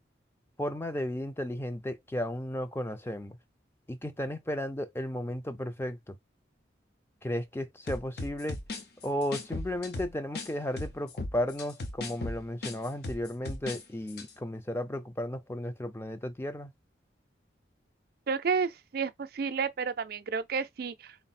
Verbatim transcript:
Formas de vida inteligente que aún no conocemos y que están esperando el momento perfecto. ¿Crees que esto sea posible? ¿O simplemente tenemos que dejar de preocuparnos, como me lo mencionabas anteriormente, y comenzar a preocuparnos por nuestro planeta Tierra? Creo que sí es posible, pero también creo que si